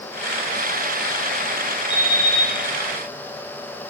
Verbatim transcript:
(no speech)